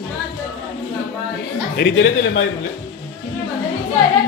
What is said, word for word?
Eritele de le mai rule.